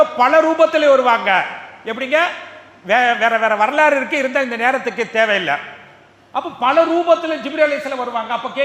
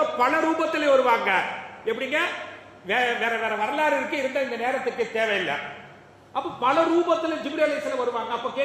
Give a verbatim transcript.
பல ரூபத்தில் வருவாங்க. எப்படிங்க, வேற வேற வரலாறு இருக்கு, இருந்தா இந்த நேரத்துக்கு தேவையில்லை. அப்ப பல ரூபத்தில் ஜிப்ரீல் அலைஹிஸ்ஸலாம் வருவாங்க. அப்ப